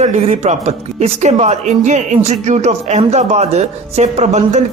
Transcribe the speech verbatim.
Degree प्राप्त की। इसके बाद इंडियन इंस्टीट्यूट ऑफ अहमदाबाद से प्रबंधन